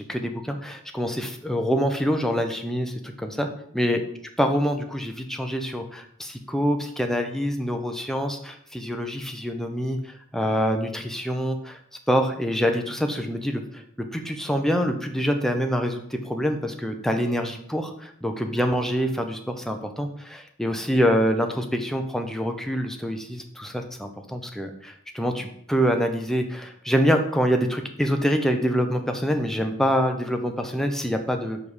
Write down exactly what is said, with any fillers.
J'ai que des bouquins. Je commençais ph heu, roman philo, genre l'Alchimiste, des trucs comme ça, mais je suis pas roman, du coup, j'ai vite changé sur psycho, psychanalyse, neurosciences, physiologie, physionomie, heu, nutrition, sport et j'ai allié tout ça parce que je me dis: «Le le plus tu te sens bien, le plus déjà tu es à même à résoudre tes problèmes parce que tu as l'énergie pour». Donc bien manger, faire du sport, c'est important et aussi, heu, l'introspection, prendre du recul, le stoïcisme, tout ça, c'est important parce que justement tu peux analyser. J'aime bien quand il y a des trucs ésotériques avec développement personnel, mais j'aime pas le développement personnel s'il y a pas de